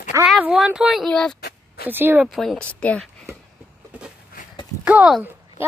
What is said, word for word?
I have one point, you have zero points there. Goal.